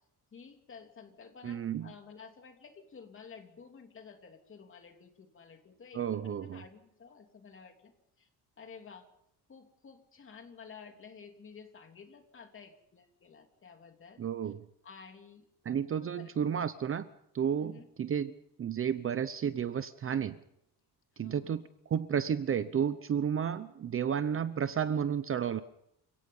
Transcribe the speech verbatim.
ही क संकल्पना हं. अ, मला असं वाटलं, की चुरमा लड्डू म्हटलं जातं त्याला. चुरमा लड्डू, चुरमा लड्डू. तो हो, एक हो, प्रकारचा हो. लाडू असावा असं मला वाटलं. अरे वाह! खूप खूप छान मला वाटलं हे तुम्ही जे सांगितलत ना आता एक्सप्लेन केलात त्याबद्दल हो. आणि आणि तो जो खरंच चुरमा असतो ना, तो हं, हं. तिथे जे बरेचसे देवस्थान आहेत, हां, तिथं तो हां. खूप प्रसिद्ध आहे. तो चुरमा देवांना प्रसाद म्हणून चढवला